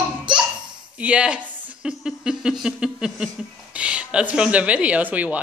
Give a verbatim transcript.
This? Yes. That's from the videos we watched.